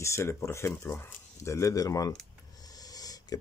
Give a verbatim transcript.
X L, por ejemplo, de Leatherman, que